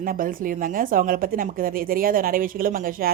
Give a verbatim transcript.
என்ன பதில் சொல்லியிருந்தாங்க. ஸோ அவங்கள பற்றி நமக்கு தெரியாத நிறைய விஷயங்களும் அங்கே ஷேர்